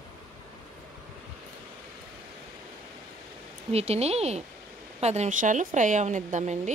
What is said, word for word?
వీటిని పది నిమిషాలు ఫ్రై అవనిద్దామండి.